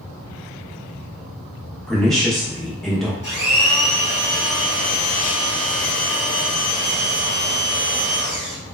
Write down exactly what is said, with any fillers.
perniciously indulged.